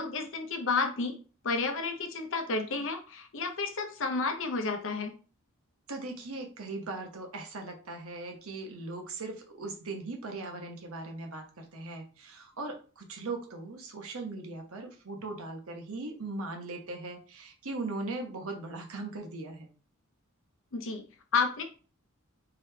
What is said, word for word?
लोग इस दिन के बाद भी पर्यावरण की चिंता करते हैं या फिर सब सामान्य हो जाता है? तो देखिए, कई बार तो ऐसा लगता है कि लोग सिर्फ उस दिन ही पर्यावरण के बारे में बात करते हैं और कुछ लोग तो सोशल मीडिया पर फोटो डालकर ही मान लेते हैं कि उन्होंने बहुत बड़ा काम कर दिया है। जी, आपने